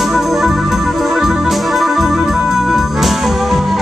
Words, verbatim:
(no speech)